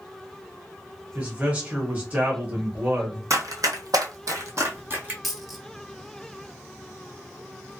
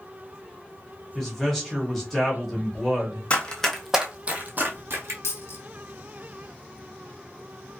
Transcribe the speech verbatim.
His vesture was dabbled in blood.